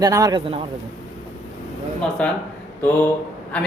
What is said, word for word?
দেন আমার কাছে, আমার কাছে মাসান। তো আমি